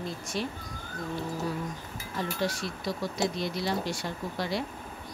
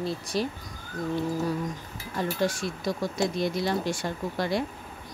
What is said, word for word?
নিচ্ছি। আলুটা সিদ্ধ করতে দিয়ে দিলাম প্রেসার কুকারে।